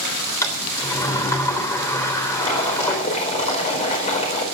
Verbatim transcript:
(no speech)